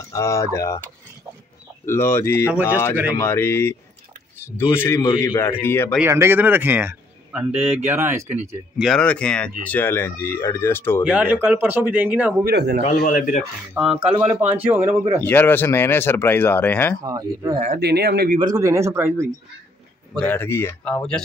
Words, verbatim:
आ जा। लो जी आज हमारी दूसरी मुर्गी बैठ गई है। भाई अंडे कितने रखे हैं? अंडे ग्यारह है इसके नीचे। ग्यारह रखे हैं। चलें जी एडजस्ट हो यार। जो कल परसों भी देंगी ना वो भी रख देना। कल वाले भी रखेंगे। हाँ कल वाले पांच ही होंगे ना वो भी रख यार। वैसे नए नए सरप्राइज आ रहे हैं। हाँ ये तो है, देने अपने व्यूअर्स को देने सरप्राइज भाई। बैठ गई है। हाँ वो जस्ट